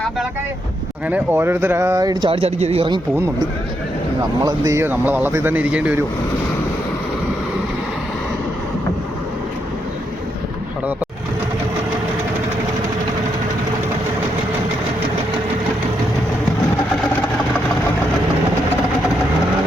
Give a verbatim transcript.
അങ്ങനെ ഓരോരുത്തരായിട്ട് ചാടി ചാടി കയറി ഇറങ്ങി പോകുന്നുണ്ട്. നമ്മളെന്ത് ചെയ്യുക, നമ്മൾ വള്ളത്തിൽ തന്നെ ഇരിക്കേണ്ടി വരുമോ?